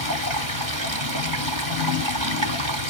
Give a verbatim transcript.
(no speech)